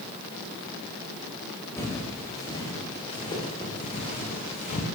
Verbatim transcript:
(no speech)